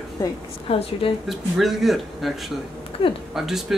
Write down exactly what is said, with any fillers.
Thanks. How's your day? It's been really good, actually. Good. I've just been